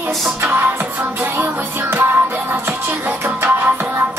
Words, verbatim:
You're surprised if I'm playing with your mind, and I treat you like a